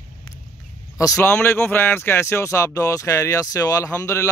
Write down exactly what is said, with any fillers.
अस्सलाम वालेकुम फ्रेंड्स, कैसे हो सब दोस्त? खैरियत से हो? अल्हम्दुलिल्लाह